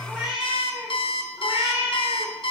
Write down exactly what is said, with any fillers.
(no speech)